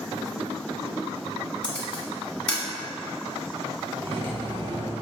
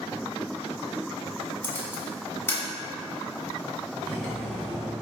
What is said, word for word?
(no speech)